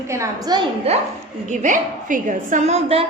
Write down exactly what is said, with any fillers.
You can observe in the given figure. Some of the